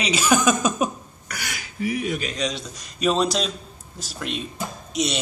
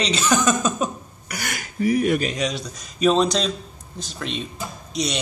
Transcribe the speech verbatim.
There you go. Okay, there's the. You want one too? This is for you. Yeah.